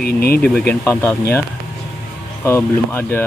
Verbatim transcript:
Ini di bagian pantatnya uh, belum ada